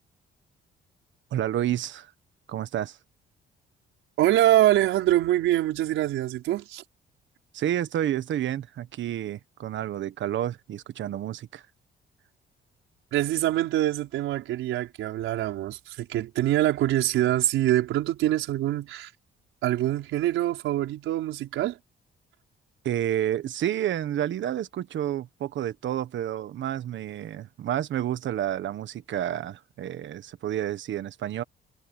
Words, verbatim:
Hola Luis, ¿cómo estás? Hola Alejandro, muy bien, muchas gracias. ¿Y tú? Sí, estoy, estoy bien, aquí con algo de calor y escuchando música. Precisamente de ese tema quería que habláramos. Sé que tenía la curiosidad si de pronto tienes algún, algún género favorito musical. Eh, sí, en realidad escucho un poco de todo, pero más me, más me gusta la, la música, eh, se podría decir en español.